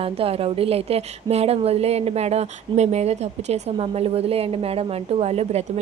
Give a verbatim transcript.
దాంతో ఆ రౌడీలు అయితే మేడం వదిలేయండి మేడం, మేమేదో తప్పు చేసాం, మమ్మల్ని వదిలేయండి మేడం అంటూ వాళ్ళు బ్రతిమ